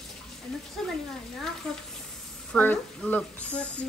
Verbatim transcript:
Ano to sa banana? Fruit Loops. Fruit